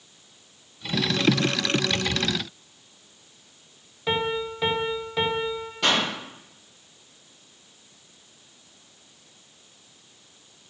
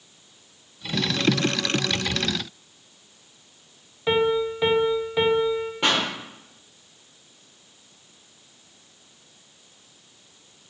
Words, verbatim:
(no speech)